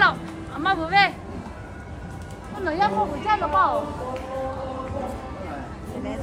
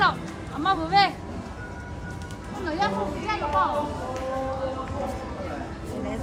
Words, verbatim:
엄마 뭐해? 너要不回家的话